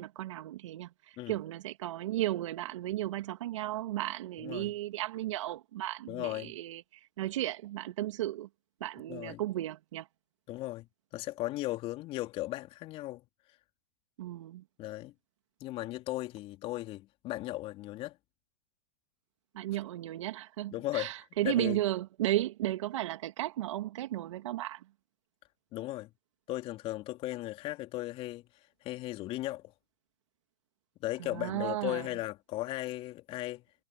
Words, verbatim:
mà con nào cũng thế nhỉ. Ừ, Kiểu nó sẽ có nhiều người bạn với nhiều vai trò khác nhau, bạn để đúng rồi, đi đi ăn đi nhậu, bạn đúng rồi, để nói chuyện, bạn tâm sự, đúng bạn ờ, rồi, công việc nhỉ. đúng rồi. Nó sẽ có nhiều hướng, nhiều kiểu bạn khác nhau. Ừ. Đấy. Nhưng mà như tôi thì tôi thì bạn nhậu là nhiều nhất. Bạn nhậu nhiều nhất. Đúng rồi. Thế Tại thì bình vì thường đấy đấy có phải là cái cách mà ông kết nối với các bạn? đúng rồi. Tôi thường thường tôi quen người khác thì tôi hay hay hay rủ đi nhậu. Đấy kiểu bạn bè tôi hay À, là có ai ai